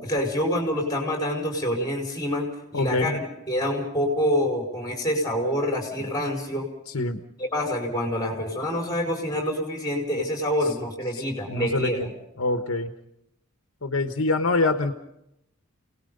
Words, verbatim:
O sea, yo cuando lo están matando se orina encima y la Ok, carne queda un poco con ese sabor así rancio. sí, ¿Qué pasa? Que cuando la persona no sabe cocinar lo suficiente, ese sabor no se le quita, no le se le queda. quita. Ok, ok, sí, ya no, ya te